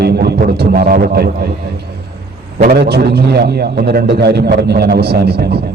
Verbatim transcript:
ഉൾപ്പെടുത്തുമാറാവട്ടെ. വളരെ ചുരുങ്ങിയ ഒന്ന് രണ്ട് കാര്യം പറഞ്ഞ് ഞാൻ അവസാനിപ്പിക്കും.